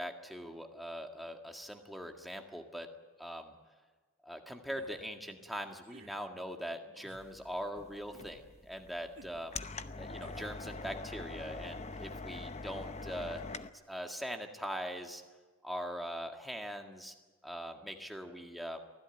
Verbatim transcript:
back to a, a, a simpler example, but um, uh, compared to ancient times, we now know that germs are a real thing, and that um, you know germs and bacteria, and if we don't uh, uh, sanitize our uh, hands, uh, make sure we uh,